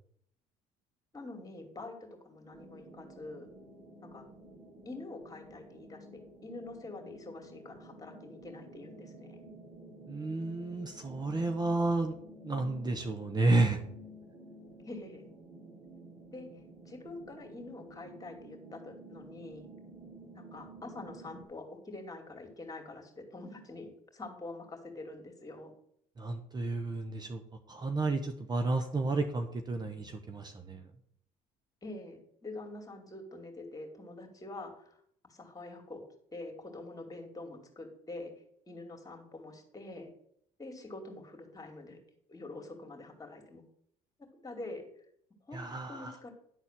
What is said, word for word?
なのに、バイトとかも何も行かず、なんか犬を飼いたいって言い出して、犬の世話で忙しいから働きに行けないって言うんですね。うーん、それは、なんでしょうね。ええ。で、自分から犬を飼いたいって言ったとのに、なんか朝の散歩は起きれないから行けないからして、友達に散歩を任せてるんですよ。なんというんでしょうか、かなりちょっとバランスの悪い関係というような印象を受けましたね。ええ。で、旦那さんずっと寝てて、友達は朝早く起きて、子供の弁当も作って、犬の散歩もして、で、仕事もフルタイムで夜遅くまで働いてもくたくたで、いほんとにや、疲れ